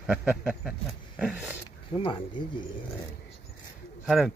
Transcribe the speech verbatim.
그러면 안 되지. 사람